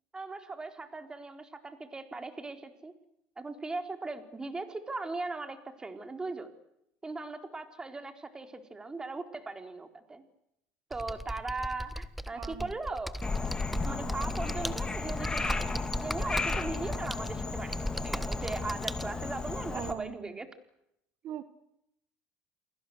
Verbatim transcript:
আর আমরা সবাই সাঁতার জানি, আমরা সাঁতার কেটে পাড়ে ফিরে এসেছি। এখন ফিরে আসার পরে ভিজেছি তো আমি আর আমার একটা ফ্রেন্ড, মানে দুইজন। কিন্তু আমরা তো পাঁচ ছয় জন একসাথে এসেছিলাম যারা উঠতে পারেনি নৌকাতে। তো তারা আহ, কি করলো, মানে পা পর্যন্ত নদীতে নেমে নেমে অল্প একটু ভিজিয়ে তারা আমাদের সাথে বাড়িতে চলে গেল যে আজ আর ক্লাসে যাবো না, আমরা সবাই ডুবে গেছি।